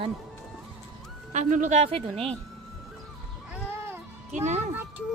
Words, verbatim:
आफ्नो लुगा आफै धुने किन